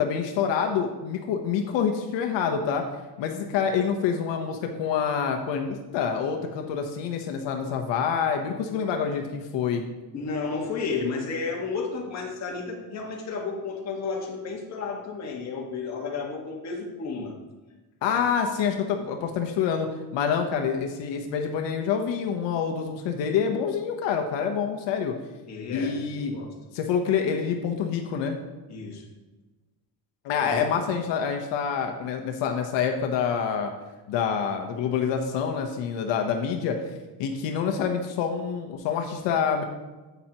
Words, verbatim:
tá bem estourado, me, co- me corrija se eu estiver errado, tá? Mas esse cara, ele não fez uma música com a, com a Anitta, outra cantora assim, nesse, nessa, nessa vibe, eu não consigo lembrar agora de jeito quem foi. Não, não foi ele, mas é um outro cantor, mas a Anitta realmente gravou com outro cantor latino bem estourado também. É, o- ela gravou com o Peso Pluma. Ah, sim, acho que eu, tô- eu posso estar misturando. Mas não, cara, esse, esse Bad Bunny aí eu já ouvi uma ou duas músicas dele e é bonzinho, cara. O cara é bom, sério. Ele é, eu E gosto. você falou que ele, ele é de Porto Rico, né? Isso. É, é massa a gente, tá- a gente tá né, nessa, nessa época da, da, da globalização, né, assim, da, da mídia, em que não necessariamente só um, só um artista